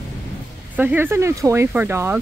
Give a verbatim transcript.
So here's a new toy for dogs.